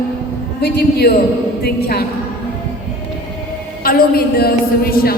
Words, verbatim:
Within you, think young. Allow me the solution.